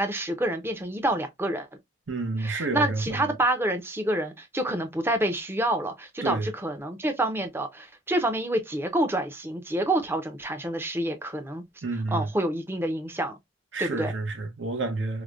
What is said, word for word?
的十个人变成一到两个人。嗯，是有那这个其他的可能。八个人、七个人就可能不再被需要了，就导致对。可能这方面的这方面因为结构转型、结构调整产生的失业，可能，呃，嗯。会有一定的影响，对不是对？是是，我感觉